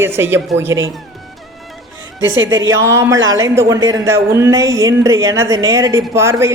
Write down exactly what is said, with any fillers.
செய்ய போகிறேன். திசை தெரியாமல் அலைந்து கொண்டிருந்த உன்னை இன்று எனது நேரடி பார்வையில்